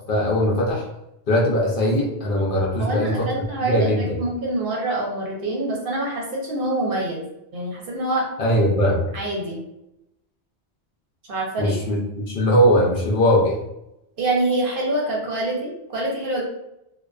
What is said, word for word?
فاول ما فتح دلوقتي بقى سيء، انا ما جربتوش هو انا بقالي فتره اخدت كبيره هارت اتاك جدا. ممكن مرة او مرتين، بس انا ما حسيتش ان هو مميز، يعني حسيت ان هو ايوه فاهم. عادي. مش عارفة ليه. مش مش مش اللي هو مش الواو يعني. يعني هي حلوة ككواليتي، كواليتي حلوة